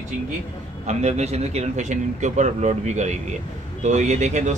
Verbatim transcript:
Stitching की हमने अपने चैनल किरण फैशन इनके ऊपर अपलोड भी करी हुई है। तो ये देखें दोस्तों,